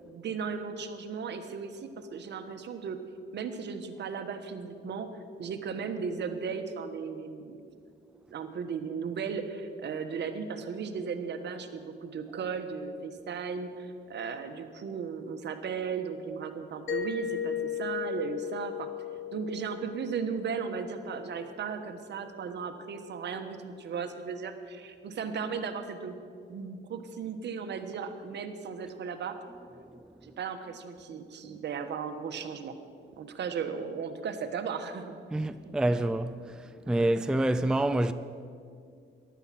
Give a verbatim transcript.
d'énormément de changements et c'est aussi parce que j'ai l'impression de, même si je ne suis pas là-bas physiquement, j'ai quand même des updates, enfin des, des un peu des, des nouvelles euh, de la ville parce que lui j'ai des amis là-bas, je fais beaucoup de calls, de FaceTime, euh, du coup on, on s'appelle, donc il me raconte un peu oui c'est passé ça, il y a eu ça, enfin donc j'ai un peu plus de nouvelles, on va dire, j'arrive pas comme ça trois ans après sans rien du tout, tu vois ce que je veux dire, donc ça me permet d'avoir cette proximité on va dire même sans être là-bas, j'ai pas l'impression qu'il, qu'il va y avoir un gros changement, en tout cas je, en tout cas c'est à voir. Ouais, je vois. Mais c'est ouais, c'est marrant, moi je